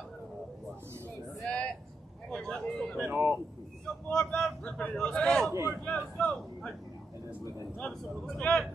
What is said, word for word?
No. Let's go. Let's go.